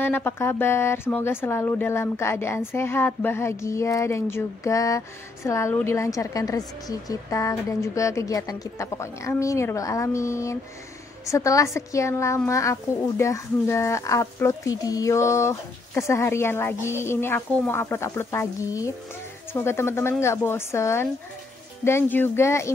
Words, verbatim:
Apa kabar? Semoga selalu dalam keadaan sehat, bahagia, dan juga selalu dilancarkan rezeki kita dan juga kegiatan kita. Pokoknya amin ya rabbal alamin. Setelah sekian lama aku udah nggak upload video keseharian lagi, ini aku mau upload-upload lagi. Semoga teman-teman nggak bosen. Dan juga